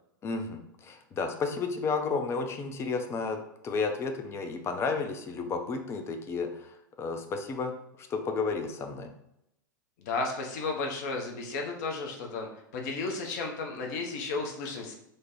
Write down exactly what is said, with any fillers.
Мгм. Да, спасибо тебе огромное. Очень интересно. Твои ответы мне и понравились, и любопытные такие. Э, спасибо, что поговорил со мной. Да, спасибо большое за беседу тоже, что-то поделился чем-то. Надеюсь, еще услышимся.